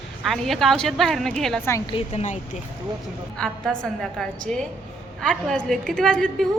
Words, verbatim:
आणि एक औषध बाहेरनं घ्यायला सांगितलं, इथं नाही ते. आता संध्याकाळचे आठ वाजलेत. किती वाजलेत पिहू?